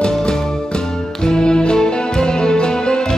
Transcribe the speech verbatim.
(no speech)